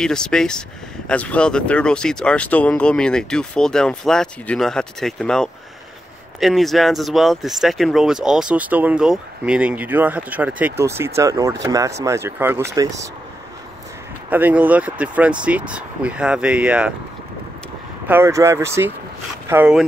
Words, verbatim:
feet of space. As well, the third row seats are stow and go, meaning they do fold down flat. You do not have to take them out. In these vans as well, the second row is also stow and go, meaning you do not have to try to take those seats out in order to maximize your cargo space. Having a look at the front seat, we have a uh, power driver seat, power window.